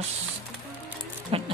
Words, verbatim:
Yes.